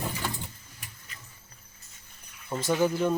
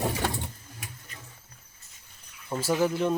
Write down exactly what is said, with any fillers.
Hamsaka dili